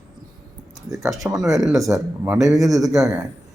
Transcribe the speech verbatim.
இது கஷ்டமான வேலை இல்லை சார். மனைவிங்கிறது எதுக்காக?